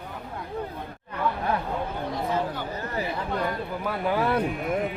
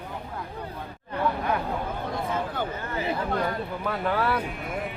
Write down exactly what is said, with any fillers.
อันนี้อยู่ประมาณนั้น